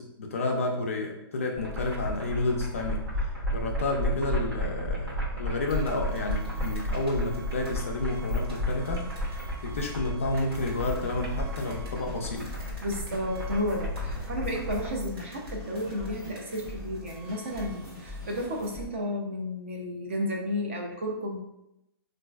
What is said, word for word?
بطريقه بقى كوريه، طلعت مختلفه عن اي نودلز تانية جربتها قبل كده. الغريبه ان يعني انك اول ما تبداي تستخدمي مكونات مختلفه تكتشف ان الطعم ممكن يتغير تماما حتى لو الطبق بسيط. بالظبط هو ده. فانا بقيت بلاحظ ان حتى التوابل ليها تاثير كبير، يعني مثلا اضافه بسيطه من الجنزبيل او الكركم